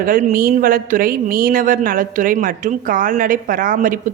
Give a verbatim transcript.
மீன்வளத்துறை, மீனவர் நலத்துறை மற்றும் கால்நடை பராமரிப்பு